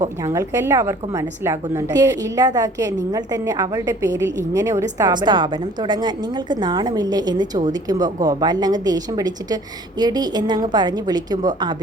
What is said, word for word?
ഞങ്ങൾക്ക് എല്ലാവർക്കും മനസ്സിലാകുന്നുണ്ട്. ഇല്ലാതാക്കിയ നിങ്ങൾ തന്നെ അവളുടെ പേരിൽ ഇങ്ങനെ ഒരു സ്ഥാപനം തുടങ്ങാൻ നിങ്ങൾക്ക് നാണമില്ലേ എന്ന് ചോദിക്കുമ്പോൾ ഗോപാലിനങ്ങ് ദേഷ്യം പിടിച്ചിട്ട് എടി എന്നങ്ങ് പറഞ്ഞു വിളിക്കുമ്പോൾ